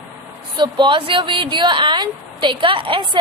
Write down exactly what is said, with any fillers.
So pause your video and take a essay.